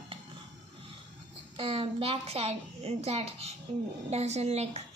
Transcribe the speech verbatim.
uh, backside that doesn't like